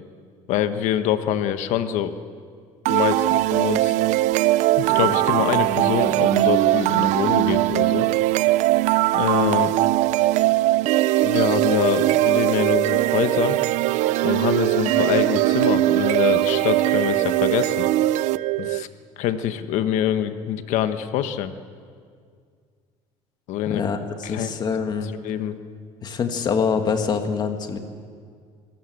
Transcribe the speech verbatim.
Weil wir im Dorf haben ja schon so die meisten von uns. Ich glaube, ich kenne nur eine Person aus dem Dorf, die in der Wohnung geht oder so. Äh, wir haben ja, wir leben ja in unseren Häusern und haben jetzt unsere eigenen Zimmer. Und in der Stadt können wir es ja vergessen. Das könnte ich mir irgendwie gar nicht vorstellen. So in Ja, einem das ist, kleinen ähm, zu leben. ich finde es aber besser auf dem Land zu leben.